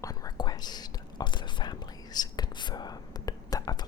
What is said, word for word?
on request of the families, confirmed the avalanche